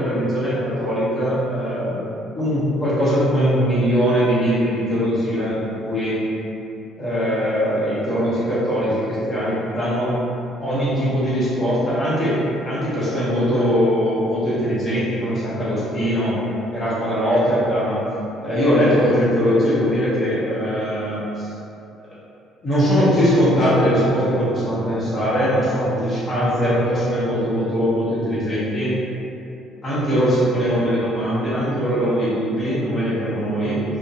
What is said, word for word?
Religione cattolica, ehm, un qualcosa come un milione di libri di teologia, in cui eh, i teologi cattolici cristiani danno ogni tipo di risposta, anche, anche persone molto, molto intelligenti come Sant'Agostino, Erasmo da Rotterdam. Eh, io ho letto altre teologie, devo dire che eh, non sono così scontate le risposte come possiamo pensare, non sono così, anzi, erano persone molto, molto, molto intelligenti. Anche loro si ponevano delle domande, anche loro avevano dei dubbi, come li abbiamo noi.